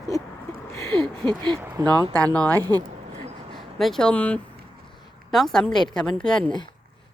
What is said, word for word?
น้องตาน้อยมาชมน้องสำเร็จค่ะเพื่อนๆ